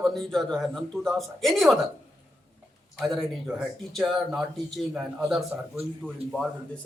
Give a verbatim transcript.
वनी जो जो है Nantu Das, any other, either any जो है teacher, not teaching and others are going to involve in this